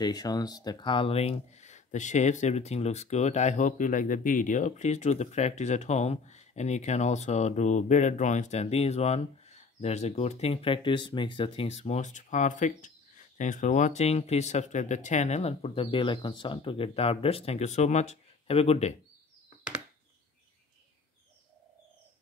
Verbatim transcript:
illustrations, the coloring, the shapes, everything looks good. I hope you like the video. Please do the practice at home, and you can also do better drawings than this one. There's a good thing. Practice makes the things most perfect. Thanks for watching. Please subscribe the channel and put the bell icon on to get the updates. Thank you so much. Have a good day.